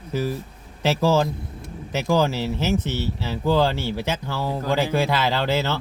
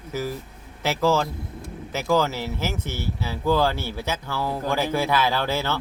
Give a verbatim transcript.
คือแต่ก่อนแต่ก่อนนี่แฮงสิอ่ากลัวนี่บ่จักเฮาบ่ได้เคยถ่ายเราเด้เนาะ